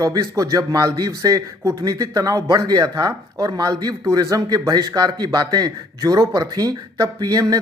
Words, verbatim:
चौबीस को जब मालदीव से कूटनीतिक तनाव बढ़ गया था और मालदीव टूरिज्म के बहिष्कार की बातें जोरों पर थीं, तब पीएम ने